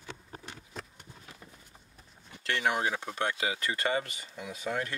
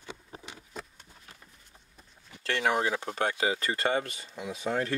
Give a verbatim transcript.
Okay, now we're going to put back the two tabs on the side here.